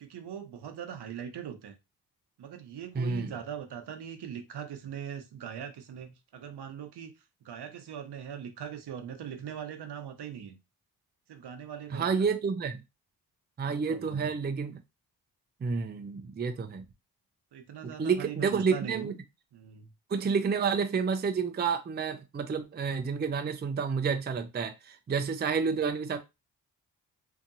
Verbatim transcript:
क्योंकि वो बहुत ज्यादा हाईलाइटेड होते हैं। मगर ये कोई हम्म। ज्यादा बताता नहीं है कि लिखा किसने, गाया किसने। अगर मान लो कि गाया किसी और ने है और लिखा किसी और ने, तो लिखने वाले का नाम आता ही नहीं है, सिर्फ गाने वाले का ही हाँ आता ये है। तो है। हाँ वो ये तो प्रॉब्लम है है। लेकिन। हम्म ये तो है। तो इतना ज्यादा लिख भाई मैं देखो सुनता लिखने नहीं हूँ। में हम्म। कुछ लिखने वाले फेमस है जिनका मैं मतलब अ, जिनके गाने सुनता हूँ मुझे अच्छा लगता है। जैसे साहिल लुधियानवी साहब